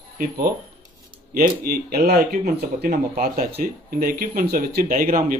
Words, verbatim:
இப்போ எல்லா எக்யூப்மெண்ட்ஸை பற்றி நம்ம பார்த்தாச்சு. இந்த எக்யூப்மெண்ட்ஸை வச்சு டயக்ராம்